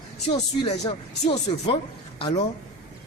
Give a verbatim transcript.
Si on suit les gens, si on se vend, alors